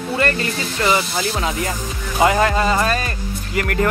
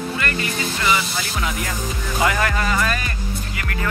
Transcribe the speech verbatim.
पूरा डिलीशियस थाली बना दिया। हाय हाय हाय हाय, ये मीठे